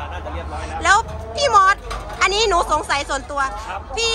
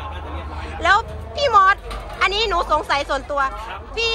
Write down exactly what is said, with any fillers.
น่าจะเรียบร้อยแล้วแล้วพี่มอสอันนี้หนูสงสัยส่วนตัวพี่